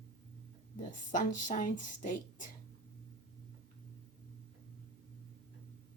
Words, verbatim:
the Sunshine State.